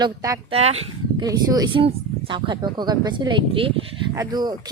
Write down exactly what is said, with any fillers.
ꯂꯣꯛꯇꯥꯛꯇ ꯀꯔꯤꯁꯨ ꯏꯁꯤꯡ ꯆꯥꯎꯈꯠꯄ ꯈꯣꯠꯀꯠꯄꯁꯤ ꯂꯩꯇ꯭ꯔꯤ ꯑꯗꯨ